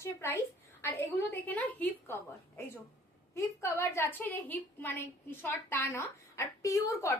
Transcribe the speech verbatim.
Price. আর এগুলো দেখে না হিপ কভার, এই যে হিপ কভার যাচ্ছে, যে হিপ মানে শর্ট তা না, আর পিওর কটন।